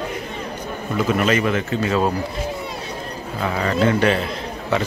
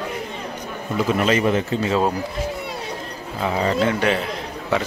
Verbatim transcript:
உள்ளுக்கு நுழைவதற்கு மிகவும் நீண்ட